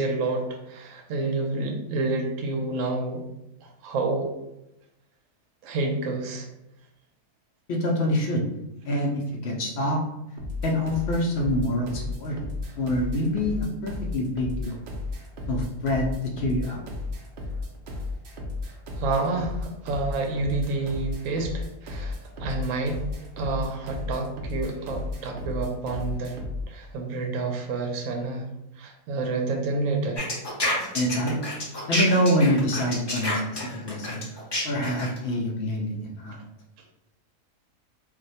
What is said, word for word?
a lot. I will let you know how it goes. You totally should. And if you get stuck, can offer some moral support or maybe a perfectly baked loaf of bread to cheer you up. Ah, uh, you did the best. I might uh, talk you uh, talk you up on that bread of uh, sooner uh, rather than later. Anytime. Let me know when you decide on a specific recipe or have a ukulele in hand.